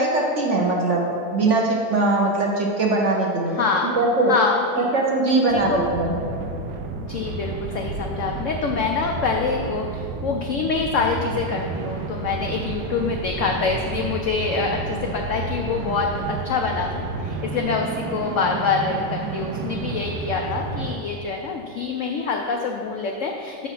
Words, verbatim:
करती हैं मतलब बिना चिप अ, मतलब चिपके बनाने के लिए हाँ, कैसे? हाँ, कच्चा सूजी ही बना देखो लेती हैं? जी, बिल्कुल सही समझा आपने। तो मैं ना पहले वो वो घी में ही सारी चीज़ें करती हूँ। तो मैंने एक यूट्यूब में देखा था इसलिए मुझे अ, अच्छे से पता है कि वो बहुत अच्छा बना था। इसलिए मैं उसी को बार-बार करती हूँ। उसने भी यही किया था कि ये जो है ना घी में ही हल्का-सा भून लेते हैं।